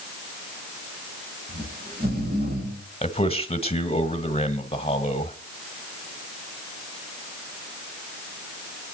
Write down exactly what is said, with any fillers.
I push the two over the rim of the hollow.